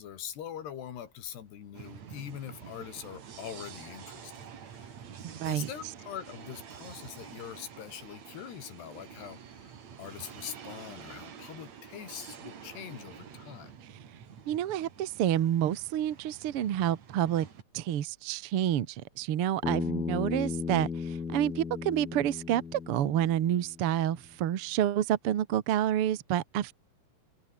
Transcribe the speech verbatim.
are slower to warm up to something new, even if artists are already interested. Is there Right. a part of this process that you're especially curious about, like how artists respond or how public tastes will change over time? You know, I have to say I'm mostly interested in how public taste changes. You know, I've noticed that, I mean, people can be pretty skeptical when a new style first shows up in local galleries, but after